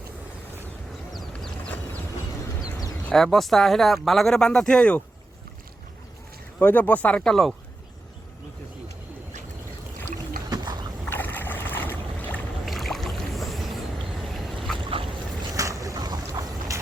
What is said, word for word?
বস্তা সেটা ভালো করে বান্ধা থিয়েও ওই যে বস্তা আরেকটা লও